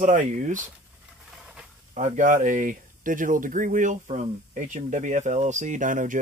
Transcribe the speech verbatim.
that I use, I've got a digital degree wheel from H M W F L L C, Dyno Joe.